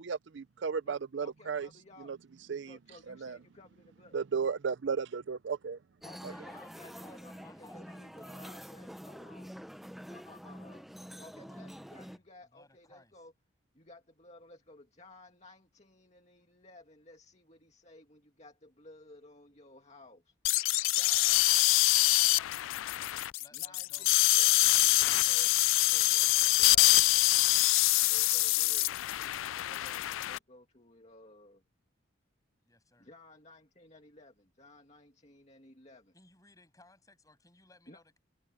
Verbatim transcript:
we have to be covered by the blood of Christ, you know, to be saved, and then the door, the blood of the door. Okay. You got okay. Let's go. You got the blood on. Let's go to John nineteen and eleven. Let's see what he say when you got the blood on your house. John nineteen. Let's go to it. Uh, yes, sir. John nineteen and eleven. John nineteen and eleven. Can you read in context, or can you let me no. know the?